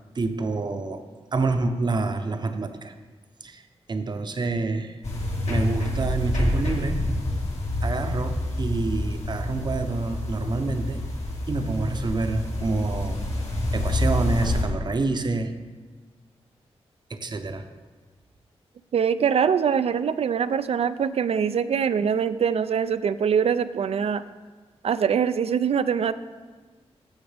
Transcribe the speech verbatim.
tipo, amo las, las- las matemáticas. Entonces, me gusta en mi tiempo libre, agarro y agarro un cuaderno normalmente y me pongo a resolver como ecuaciones, sacando raíces, etcétera. Qué, qué raro, ¿sabes? Eres la primera persona pues que me dice que genuinamente, no sé, en su tiempo libre se pone a, a hacer ejercicios de matemáticas.